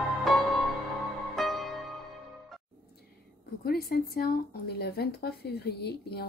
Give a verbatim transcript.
Coucou les Saintiens, on est le vingt-trois février, il est